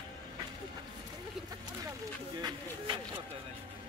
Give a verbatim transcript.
이게 이게 똑같다네.